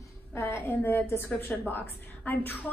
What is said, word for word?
uh, in the description box. I'm trying